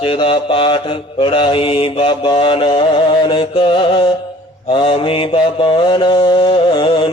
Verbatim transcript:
ਦਾ ਪਾਠ ਪੜਾਈ ਬਾਬਾ ਨਾਨਕ, ਆਮੀ ਬਾਬਾ ਨਾਨਕ।